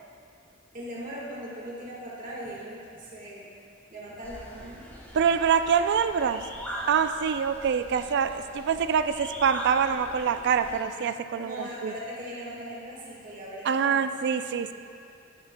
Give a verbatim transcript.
El lemma es donde tú lo tiras para atrás y se levanta la mano. Pero el braquial no del brazo. Ah, sí, ok. Que hace, yo pensé que era que se espantaba nomás con la cara, pero sí hace con los brazos. Ah, sí, sí.